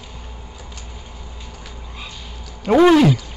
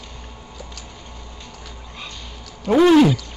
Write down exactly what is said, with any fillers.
Uy!